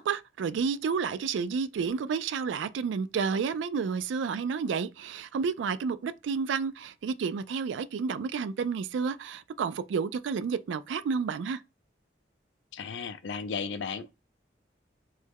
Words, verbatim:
á, rồi ghi chú lại cái sự di chuyển của mấy sao lạ trên nền trời á, mấy người hồi xưa họ hay nói vậy. Không biết ngoài cái mục đích thiên văn thì cái chuyện mà theo dõi chuyển động mấy cái hành tinh ngày xưa á, nó còn phục vụ cho cái lĩnh vực nào khác nữa hông bạn ha? À, là vậy nè bạn.